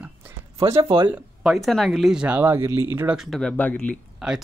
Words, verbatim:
first of all Python ಆಗಿರಲಿ, Java ಆಗಿರಲಿ, introduction to web ಆಗಿರಲಿ,